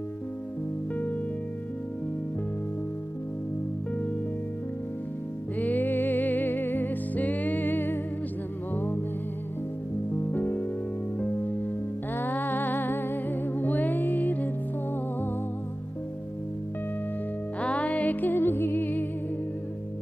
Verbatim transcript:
I can hear